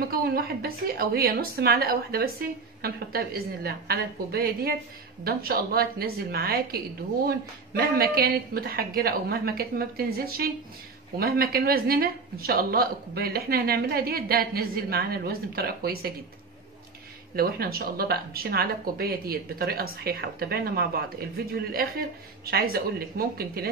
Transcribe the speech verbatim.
مكون واحد بس او هي نص معلقه واحده بس هنحطها باذن الله على الكوبايه ديت. ده ان شاء الله تنزل معاكي الدهون مهما كانت متحجره او مهما كانت ما بتنزلش، ومهما كان وزننا ان شاء الله الكوبايه اللي احنا هنعملها ديت ده هتنزل معانا الوزن بطريقه كويسه جدا. لو احنا ان شاء الله بقى مشينا على الكوبايه ديت بطريقه صحيحه وتابعنا مع بعض الفيديو للاخر، مش عايزه اقول لك ممكن تنزل